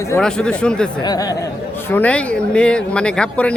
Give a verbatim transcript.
ওরা শুধু শুনতেছে, শুনেই মানে ঘাপ করে